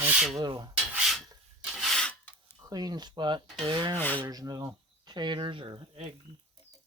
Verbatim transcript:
Make a little clean spot there where there's no taters or egg